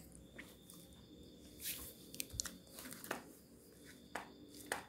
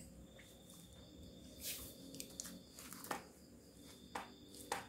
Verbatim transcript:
(no speech)